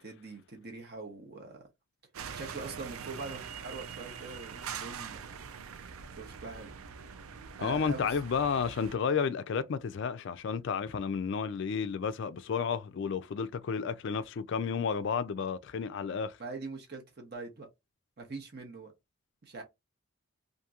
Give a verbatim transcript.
بتدي بتدي ريحة وشكله أصلا من فوق بعد ما تتحرق شوية كده بيكون شكلها حلو. اه، ما انت آه عارف بس بقى عشان تغير الاكلات ما تزهقش، عشان انت عارف انا من النوع اللي ايه اللي بزهق بسرعة، ولو فضلت اكل الاكل نفسه كام يوم ورا بعض بتخنق على الاخر. ما هي دي مشكلتي في الدايت بقى، مفيش منه بقى، مش عارف.